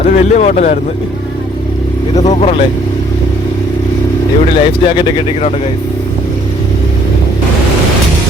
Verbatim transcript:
അത് വലിയ ഹോട്ടലായിരുന്നു. ഇത് സൂപ്പറല്ലേ? ഇവിടെ ലൈഫ് ജാക്കറ്റ് ഒക്കെ ഇട്ടിട്ടുണ്ട് ഗൈസ്.